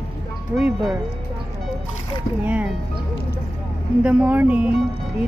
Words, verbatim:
river. Yan. In the morning, dito